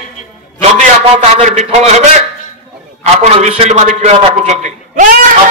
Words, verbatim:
जदि आप विफल हे आपण विसिल मारिक